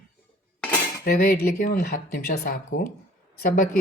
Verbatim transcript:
ರವೆ ಇಡ್ಲಿಕ್ಕೆ ಒಂದು ಹತ್ತು ನಿಮಿಷ ಸಾಕು. ಸಬ್ಬಕ್ಕಿ